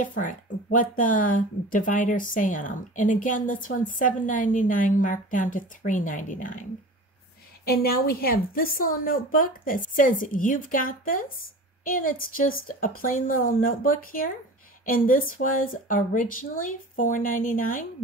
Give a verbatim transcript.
different what the dividers say on them. And again, this one's seven ninety-nine marked down to three ninety-nine. And now we have this little notebook that says you've got this, and it's just a plain little notebook here. And this was originally four ninety-nine.